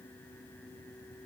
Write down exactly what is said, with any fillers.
(no speech)